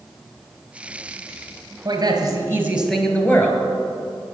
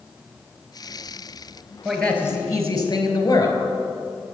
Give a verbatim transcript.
Why, that's the easiest thing in the world.